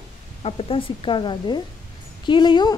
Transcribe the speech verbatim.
அப்போ தான் சிக்காகாது. கீழேயும்